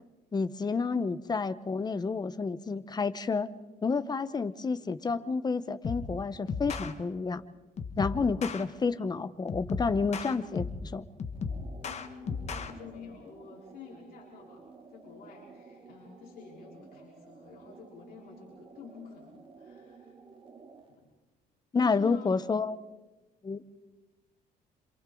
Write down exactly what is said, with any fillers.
以及呢，你在国内如果说你自己开车，你会发现这些交通规则跟国外是非常不一样，然后你会觉得非常恼火。我不知道你有没有这样子的感受？没有，我现在有了驾照嘛，在国外，嗯，但是也没有怎么开车，然后在国内的话就更更不可能。那如果说，嗯